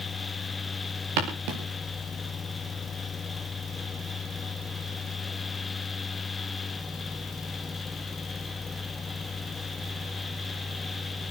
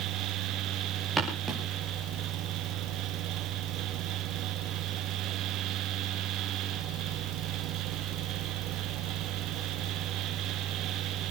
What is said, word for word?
(no speech)